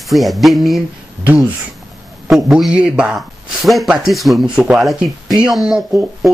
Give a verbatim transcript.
frère deux mille douze pour boyeba frère Patrice Moussoko ala qui pion moko